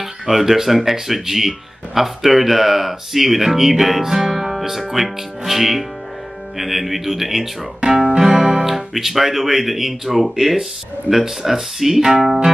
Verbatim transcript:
uh, there's an extra G. After the C with an E bass, there's a quick G, and then we do the intro. Which, by the way, the intro is, that's a C.